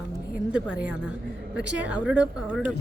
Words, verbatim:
എന്ത് പറയാനാ. പക്ഷേ അവരുടെ അവരുടെ